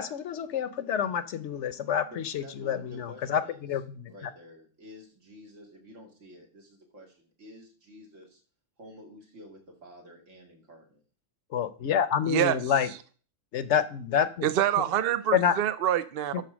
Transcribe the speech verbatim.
So that's okay. I'll put that on my to-do list. But I appreciate you That's letting me the know because I question figured is everything. right there. Is Jesus, if you don't see it, this is the question. Is Jesus homoousia with the Father and incarnate? Well, yeah, I mean, like Yes. that that that Is that a hundred can I percent right now?